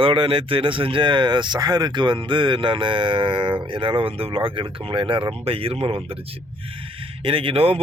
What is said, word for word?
அதோட நேற்று என்ன செஞ்சேன், சஹருக்கு வந்து நான் என்னால் வந்து விலாக் எடுக்க முடியல, ஏன்னா ரொம்ப இருமல் வந்துடுச்சு. இன்றைக்கி நோம்பு